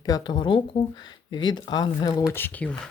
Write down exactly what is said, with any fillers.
п'ятого року від ангелочків.